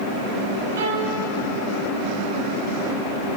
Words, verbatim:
(no speech)